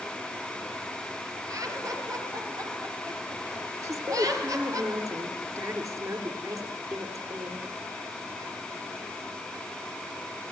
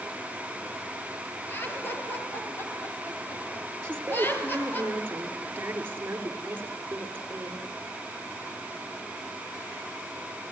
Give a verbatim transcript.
She's very fond of eating dirty, smoky places to eat in.